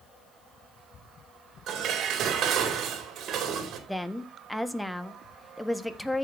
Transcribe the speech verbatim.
Then, as now, it was Victoria